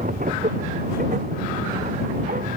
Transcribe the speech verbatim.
(no speech)